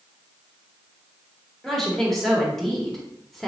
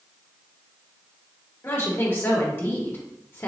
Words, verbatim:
I should think so indeed, said